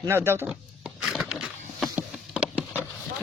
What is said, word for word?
না দাও তো।